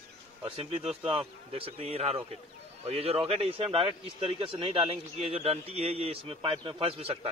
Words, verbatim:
और सिंपली दोस्तों आप देख सकते हैं ये रहा रॉकेट। और ये जो रॉकेट है इसे हम डायरेक्ट इस तरीके से नहीं डालेंगे क्योंकि ये जो डंटी है ये इसमें पाइप में फंस भी सकता है।